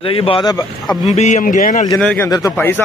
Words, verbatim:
ये बात अब अभी हम गए ना अलजनर के अंदर तो भाई